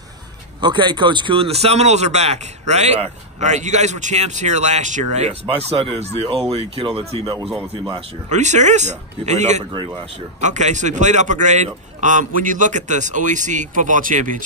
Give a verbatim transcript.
Okay, Coach Kuhn, the Seminoles are back, right? Back. All right, you guys were champs here last year, right? Yes, my son is the only kid on the team that was on the team last year. Are you serious? Yeah, he played up get... a grade last year. Okay, so he yep. played up a grade. Yep. Um, when you look at this O E C football championship,